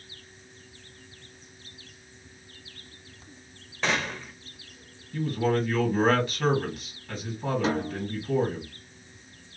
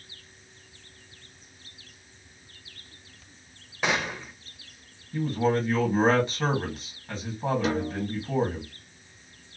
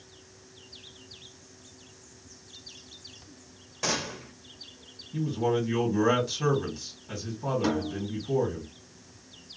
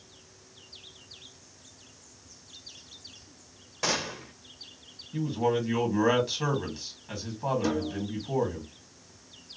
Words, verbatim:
He was one of the old Marat servants, as his father had been before him.